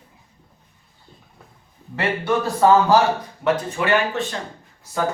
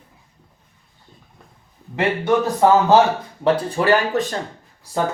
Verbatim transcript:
विद्युत सामर्थ्य, बच्चे छोड़े आए क्वेश्चन,